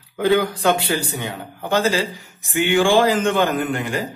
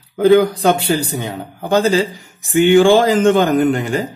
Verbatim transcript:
ഒരു സബ് ഷെൽസിനെയാണ്. അപ്പൊ അതില് സീറോ എന്ന് പറഞ്ഞിട്ടുണ്ടെങ്കിൽ